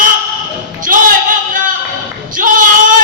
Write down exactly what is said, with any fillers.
জয় Bangla, জয়